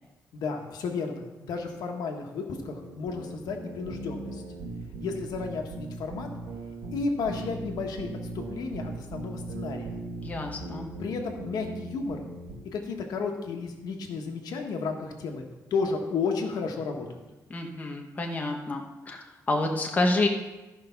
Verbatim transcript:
Да, все верно. Даже в формальных выпусках можно создать непринужденность, если заранее обсудить формат и поощрять небольшие отступления от основного сценария. Ясно. При этом мягкий юмор и какие-то короткие личные замечания в рамках темы тоже очень хорошо работают. Мгм, понятно. А вот скажи,